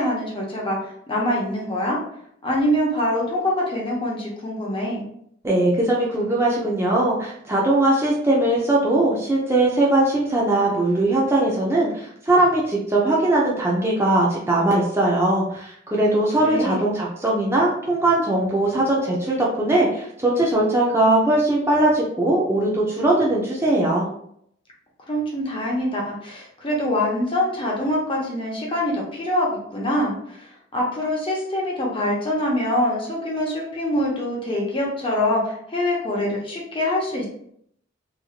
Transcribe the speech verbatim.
하는 절차가 남아 있는 거야? 아니면 바로 통과가 되는 건지 궁금해. 네, 그 점이 궁금하시군요. 자동화 시스템을 써도 실제 세관 심사나 물류 현장에서는 사람이 직접 확인하는 단계가 아직 남아 있어요. 그래도 서류 그래. 자동 작성이나 통관 정보 사전 제출 덕분에 전체 절차가 훨씬 빨라지고 오류도 줄어드는 추세예요. 그럼 좀 다행이다. 그래도 완전 자동화까지는 시간이 더 필요하겠구나. 앞으로 시스템이 더 발전하면 소규모 쇼핑몰도 대기업처럼 해외 거래를 쉽게 할 수